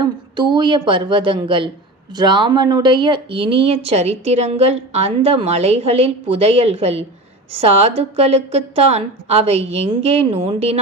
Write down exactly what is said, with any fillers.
தூய பர்வதங்கள், ராமனுடைய இனிய சரித்திரங்கள் அந்த மலைகளில் புதையல்கள். சாதுக்களுக்குத்தான் அவை எங்கே நோண்டினால்